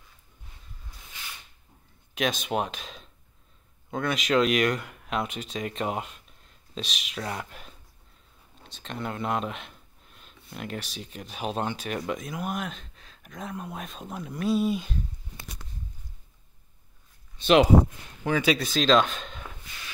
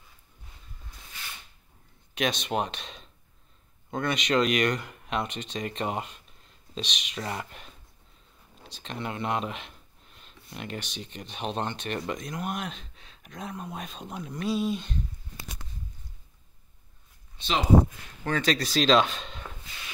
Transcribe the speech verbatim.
guess what? We're going to show you how to take off this strap. It's kind of not a, I guess you could hold on to it, but you know what? I'd rather my wife hold on to me. So, we're going to take the seat off.